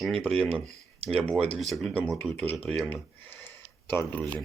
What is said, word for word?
Мені приємно. Я буває дивлюся, як людям готую, теж приємно. Так, друзі.